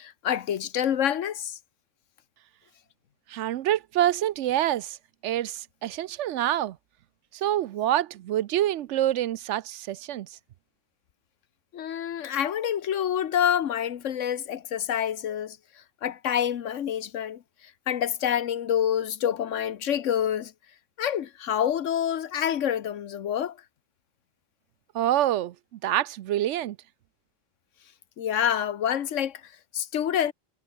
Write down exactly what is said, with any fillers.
A digital wellness? one hundred percent yes, it's essential now. So, what would you include in such sessions? Mm, I would include the mindfulness exercises, a time management, understanding those dopamine triggers, and how those algorithms work. Oh, that's brilliant. Yeah, once like students